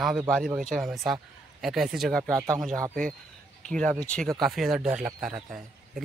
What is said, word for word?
यहाँ पे बारी बगीचा में हमेशा एक ऐसी जगह पे आता हूँ जहाँ पे कीड़ा बिच्छी का काफ़ी ज़्यादा डर लगता रहता है।